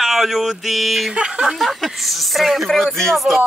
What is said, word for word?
Ciao ljudi! Pre, preuzima vlog.